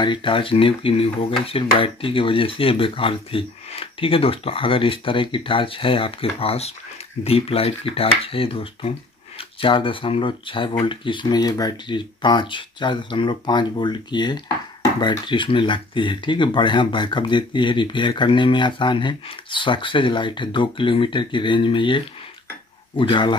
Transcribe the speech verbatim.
हमारी torch new की new हो गई, सिर्फ बैटरी की वजह से ये बेकार थी। ठीक है दोस्तों, अगर इस तरह की टॉर्च है आपके पास, डीप लाइट की टॉर्च है दोस्तों, चार दशमलव छः वोल्ट की इसमें ये बैटरी, पाँच चार दशमलव पाँच वोल्ट की ये बैटरी इसमें लगती है। ठीक है, बढ़िया बैकअप देती है, रिपेयर करने में आसान है, सक्सेस लाइट है, दो किलोमीटर की रेंज में ये उजाला